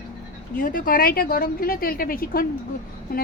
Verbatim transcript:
যেহেতু কড়াইটা গরম ছিল তেলটা বেশিক্ষণ মানে